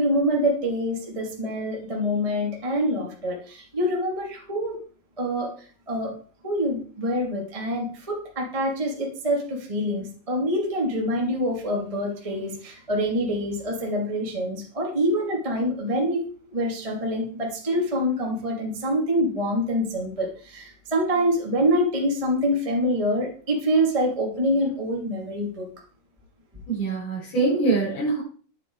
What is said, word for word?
You remember the taste, the smell, the moment, and laughter. You remember who, uh, uh, who you were with, and food attaches itself to feelings. A meal can remind you of uh, birthdays, or rainy days, or celebrations, or even a time when you were struggling but still found comfort in something warm and simple. Sometimes, when I taste something familiar, it feels like opening an old memory book. Yeah, same here. And